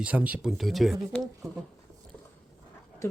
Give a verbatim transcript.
이삼십 분 더 줘야 돼. 그리고 그거